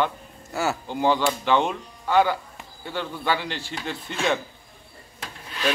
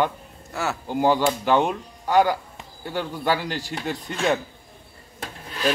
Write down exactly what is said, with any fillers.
ও মজার ডাউল আর এদের তো জানি না শীতের সিজন